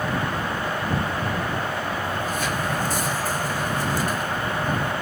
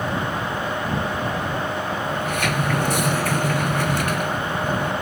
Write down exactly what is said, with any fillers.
(no speech)